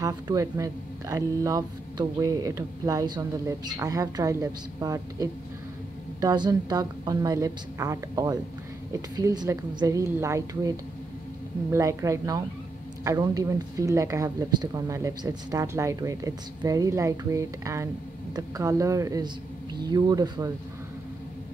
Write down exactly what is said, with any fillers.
have to admit, I love the way it applies on the lips. I have dry lips, but it doesn't tug on my lips at all. It feels like very lightweight. Like right now, I don't even feel like I have lipstick on my lips. It's that lightweight. It's very lightweight, and the color is beautiful.